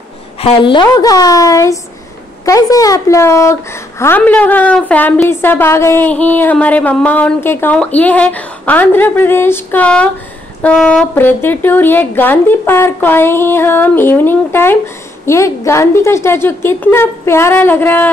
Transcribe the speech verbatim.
Hello guys, कैसे हैं आप लोग। हम लोग हम फैमिली सब आ गए हैं हमारे मम्मा उनके गांव। ये है आंध्र प्रदेश का प्रदीटूर। ये गांधी पार्क को आए हैं हम इवनिंग टाइम। ये गांधी का स्टैचू कितना प्यारा लग रहा है।